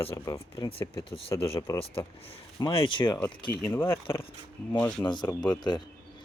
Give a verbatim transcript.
зробив. В принципі, тут все дуже просто. Маючи отакий інвертор, можна зробити